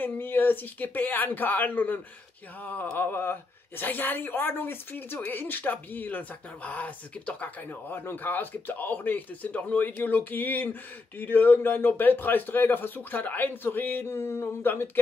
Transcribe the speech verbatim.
in mir sich gebären kann. Und dann, ja, aber... Ich sage, ja, die Ordnung ist viel zu instabil. Und sagt dann, was, es gibt doch gar keine Ordnung, Chaos gibt es auch nicht. Es sind doch nur Ideologien, die dir irgendein Nobelpreisträger versucht hat einzureden, um damit Geld